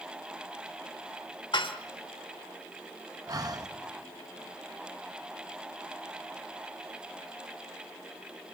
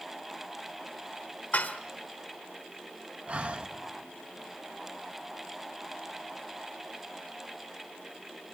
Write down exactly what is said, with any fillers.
(no speech)